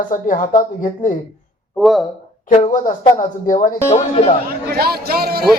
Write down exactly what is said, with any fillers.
साठी हातात घेतली व खेळवत असतानाच देवाने कौल दिला.